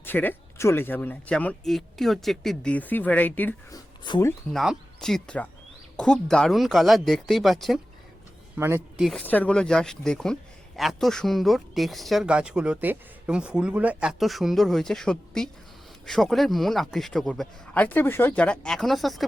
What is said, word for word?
ছেড়ে চলে যাবে না। যেমন একটি হচ্ছে একটি দেশি ভ্যারাইটির ফুল, নাম চিত্রা, খুব দারুণ কালার, দেখতেই পাচ্ছেন, মানে টেক্সচারগুলো জাস্ট দেখুন, এত সুন্দর টেক্সচার গাছগুলোতে এবং ফুলগুলো এত সুন্দর হয়েছে, সত্যি সকলের মন আকৃষ্ট করবে। আরেকটা বিষয়, যারা এখনও সাবস্ক্রাইব